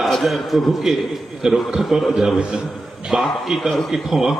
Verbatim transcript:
আজ আর প্রভুকে রক্ষা করা যাবে না, বাপকে কাউকে ক্ষমা